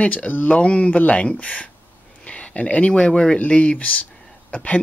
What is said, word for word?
it along the length, and anywhere where it leaves a pencil